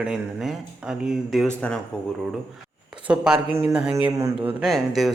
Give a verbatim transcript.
ಕಡೆಯಿಂದನೇ ಅಲ್ಲಿ ದೇವಸ್ಥಾನಕ್ಕೆ ಹೋಗೋ ರೋಡು. ಸೊ ಪಾರ್ಕಿಂಗಿಂದ ಹಾಗೆ ಮುಂದೆ ಹೋದರೆ ದೇವಸ್ಥಾನ